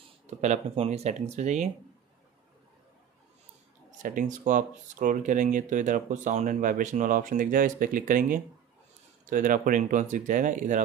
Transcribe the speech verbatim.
तो पहले अपने फ़ोन की सेटिंग्स पे जाइए। सेटिंग्स को आप स्क्रॉल करेंगे तो इधर आपको साउंड एंड वाइब्रेशन वाला ऑप्शन दिख जाएगा, इस पर क्लिक करेंगे तो इधर आपको रिंगटोन्स दिख जाएगा। इधर